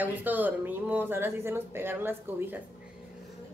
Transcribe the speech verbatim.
A gusto dormimos, ahora sí se nos pegaron las cobijas.